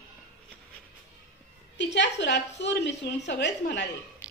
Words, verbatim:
तिच्या सुरात सूर मिसळून सगळेच म्हणाले,